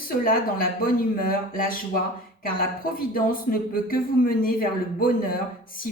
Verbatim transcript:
cela dans la bonne humeur, la joie, car la Providence ne peut que vous mener vers le bonheur si